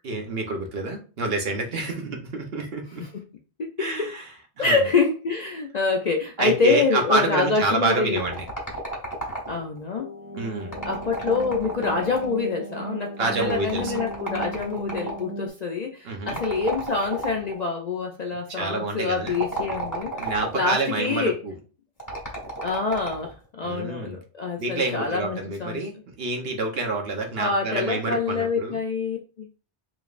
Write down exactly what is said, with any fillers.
ఏ మీకు కూడా గుర్తులేదా? వదిలేసేయండి. హ్మ్. ఓకే. అయితే అయితే ఆ పాట కూడా నేను చాలా 'నాగార్జున' బాగా గారి వినేవాడిని. అవునా? హ్మ్. అప్పట్లో మీకు 'రాజా' మూవీ తెలుసా? నాకు 'రాజా' పాటలు మూవీ అనంగానే తెలుసు. నాకు 'రాజా' మూవీ తెల్ గుర్తొస్తది. హుహు. అసలు ఏం సాంగ్స్ అండి బాబు! అసలు ఆ చాలా సాంగ్స్, బావుంటాయి ఆ గదా! బీజీఎమ్ జ్ఞాపకాలే లాస్ట్‌కి మైమరుపు. ఆ! హ్మ్. అవునవును. దీంట్లో అసలు ఏం చాలా గుర్తు రావట్లేదా మంచి మీకు మరి? సాంగ్స్. ఏంటి డౌట్‌లేం రావట్లేదా? జ్ఞాపకాలే పాటల మైమరుపు అన్నప్పుడు. పల్లవికై